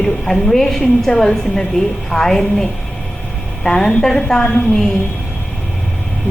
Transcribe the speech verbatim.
మీరు అన్వేషించవలసినది ఆయన్నే. తనంతట తాను మీ